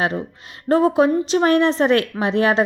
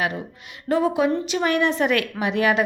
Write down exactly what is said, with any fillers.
నువ్వు కొంచెమైనా సరే మర్యాద